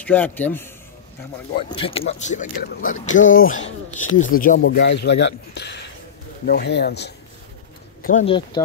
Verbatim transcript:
Distract him. I'm gonna go ahead and pick him up, see if I can get him and let it go. Excuse the jumble, guys, but I got no hands. Come on, Jake.